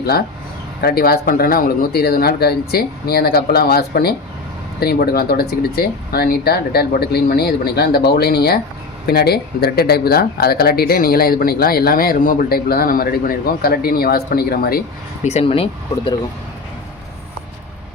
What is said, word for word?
கட்டி வாஷ் பண்ணுறேன்னா உங்களுக்கு நூற்றி இருபது நாள் கழிச்சு நீ அந்த கப்பெல்லாம் வாஷ் பண்ணி திரும்பி போட்டுக்கலாம். தொடச்சிக்கிடுச்சு நல்லா நீட்டாக டெட்டாயில் போட்டு க்ளீன் பண்ணி இது பண்ணிக்கலாம். இந்த பவுலையும் நீங்கள் பின்னாடி த்ரெட்டு டைப்பு தான், அதை கலட்டிட்டு நீங்களாம் இது பண்ணிக்கலாம். எல்லாமே ரிமூவபிள் டைப்பில் தான் நம்ம ரெடி பண்ணியிருக்கோம். கலட்டி நீங்கள் வாஷ் பண்ணிக்கிற மாதிரி டிசைன் பண்ணி கொடுத்துருக்கோம்.